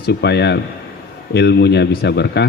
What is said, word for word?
supaya ilmunya bisa berkah.